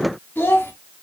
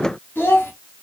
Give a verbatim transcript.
Please